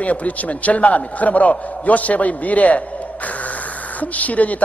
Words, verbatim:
부딪히면 절망합니다. 그러므로 요셉의 미래에 큰 시련이 있다.